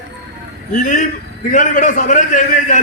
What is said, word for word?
ഇനിയും നിങ്ങൾ ഇവിടെ സമരം ചെയ്ത് കഴിഞ്ഞാൽ